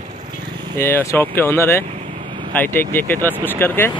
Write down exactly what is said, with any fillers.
ये शॉप के ओनर है हाईटेक जेके ट्रस्ट पुष्कर के।